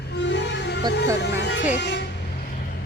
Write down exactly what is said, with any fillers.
પથ્થરના છે